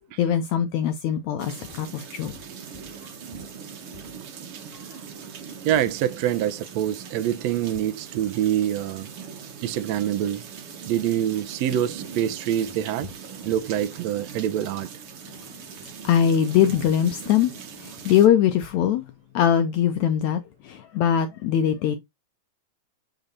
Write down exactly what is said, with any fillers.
even something as simple as a cup of joe. Yeah, it's a trend, I suppose. Everything needs to be uh, Instagrammable. Did you see those pastries they had? Look like uh, edible art. I did glimpse them. They were beautiful. I'll give them that. But did they taste?